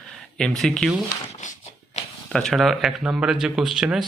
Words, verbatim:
MCQ, তাছাড়া এক নম্বরের যে কোশ্চেন হয়